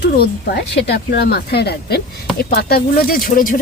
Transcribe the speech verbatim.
একটু রোদ পায় সেটা আপনারা মাথায় রাখবেন। এই পাতাগুলো যে ঝরে ঝরে